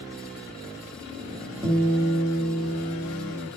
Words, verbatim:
(no speech)